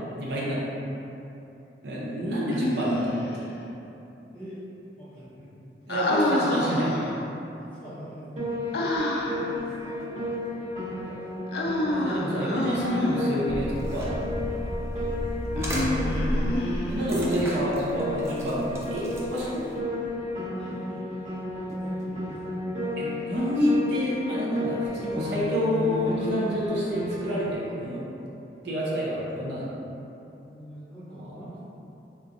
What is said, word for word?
にばいになる。え、なんでじゅっパーだと思う？え、わかんない。あ、あんまりそうじゃない。実は僕もああ。そうです。ああ。でもその友人さんの強みでとか。うん。なんかお姉さんとかなんかえ、おかしくない？え、よんじってあれなんだ、普通にもう最強の機関銃として作られてるものっていう扱いがあるの？よんじゅうなな。うん、なんかあ、そうなんですか。